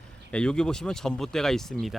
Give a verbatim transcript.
예, 여기 보시면 전봇대가 있습니다.